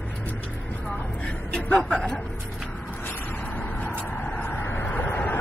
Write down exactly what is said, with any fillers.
好。